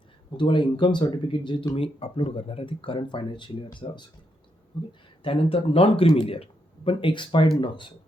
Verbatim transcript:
मग तुम्हाला income certificate जे तुम्ही अपलोड करणार आहे ते करंट फायनान्शियल इयरचं असतं. ओके, त्यानंतर नॉन क्रिमी लेअर पण एक्सपायर्ड नसो.